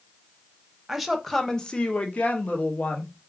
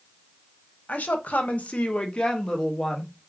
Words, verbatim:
I shall come and see you again, little one,